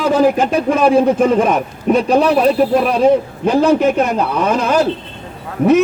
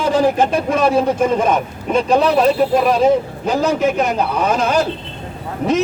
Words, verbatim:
அதனை கட்டக்கூடாது என்று சொல்லுகிறார். இதற்கெல்லாம் வழக்கு போடுறாரு, எல்லாம் கேட்கிறாங்க. ஆனால் நீ